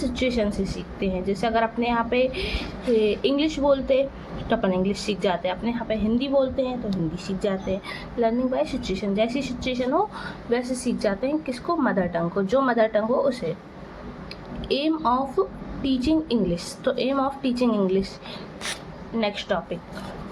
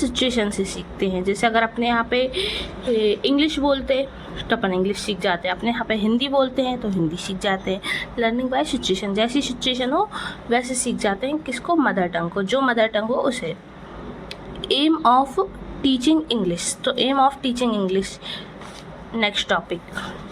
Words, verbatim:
Situation से सीखते हैं। जैसे अगर अपने यहाँ पे इंग्लिश बोलते तो अपन इंग्लिश सीख जाते हैं, अपने यहाँ पे हिंदी बोलते हैं तो हिंदी सीख जाते हैं। लर्निंग बाय सिचुएशन, जैसी सिचुएशन हो वैसे सीख जाते हैं। किसको? मदर टंग को, जो मदर टंग हो उसे। एम ऑफ टीचिंग इंग्लिश, तो M of teaching English next topic.